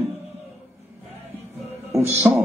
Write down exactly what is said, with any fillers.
au centre